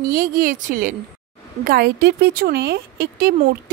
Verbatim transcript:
নিয়ে গিয়েছিলেন। গাড়িটির পিছনে একটি মূর্তি